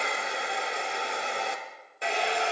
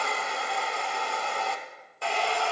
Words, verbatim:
(no speech)